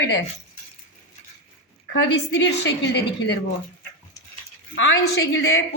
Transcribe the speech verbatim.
Böyle kavisli bir şekilde dikilir bu. Aynı şekilde